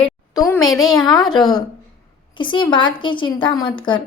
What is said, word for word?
तू मेरे यहाँ रह, किसी बात की चिंता मत कर।